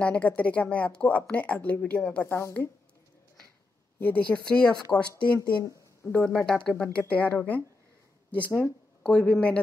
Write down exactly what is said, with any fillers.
बनाने का तरीका मैं आपको अपने अगले वीडियो में बताऊंगी। ये देखिए फ्री ऑफ कॉस्ट तीन तीन डोरमेट आपके बनके तैयार हो गए, जिसमें कोई भी मेहनत